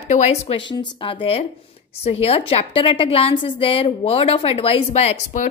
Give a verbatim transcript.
chapter wise questions are there. So here chapter at a glance is there, word of advice by experts